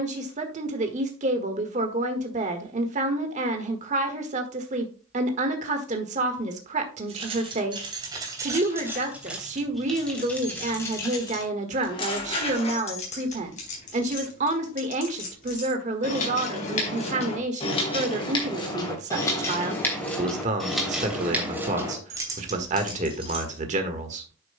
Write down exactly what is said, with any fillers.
She slipped into the east gable before going to bed and found that Anne had cried herself to sleep. An unaccustomed softness crept into her face. To do her justice, she really believed Anne had made Diana drunk out of sheer malice prepense, and she was honestly anxious to preserve her little daughter from the contamination of further intimacy with such a child. It was Thom speculating on thoughts which must agitate the minds of the generals.